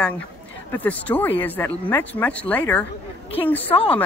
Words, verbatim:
But the story is that much, much later, King Solomon